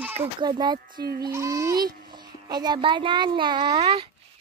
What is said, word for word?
Coconut tree and a banana.